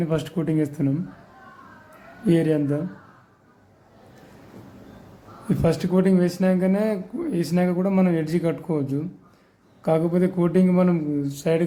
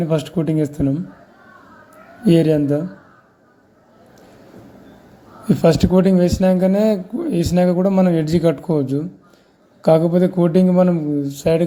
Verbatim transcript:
First coating వేస్తున్నాం ఈ area అంతా. ఈ ఫస్ట్ కోటింగ్ వేసినాకనే వేసినాక కూడా మనం ఎడ్జి కట్టుకోవచ్చు. కాకపోతే కోటింగ్ మనం సైడ్